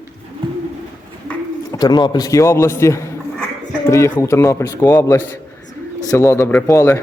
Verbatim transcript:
Тернопільській області. Приїхав у Тернопільську область, село Добре Поле.